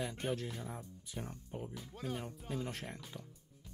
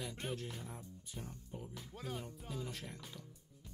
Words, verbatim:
Oggi sarà, sì, no, poco più, nemmeno, nemmeno cento.